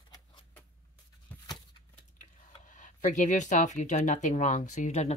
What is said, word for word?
Forgive yourself. You've done nothing wrong. So you've done nothing